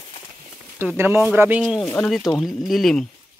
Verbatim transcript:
Ito, tinan mo ang grabing ano dito, lilim.